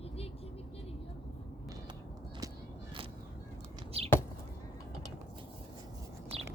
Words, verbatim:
Yediği kemikleri yiyor.